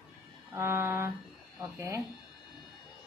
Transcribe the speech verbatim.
uh, okay